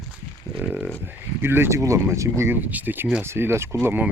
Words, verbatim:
Ee, gülleci kullanmak için bu yıl işte kimyasal ilaç kullanmam